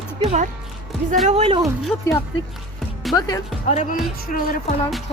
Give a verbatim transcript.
tipi var. Biz arabayla offroad yaptık. Bakın arabanın şuraları falan çok